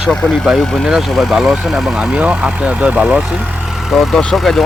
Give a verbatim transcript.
সকলেই ভাই বোনেরা সবাই ভালো আছেন এবং আমিও আপনাদের ভালো আছি। তো দর্শক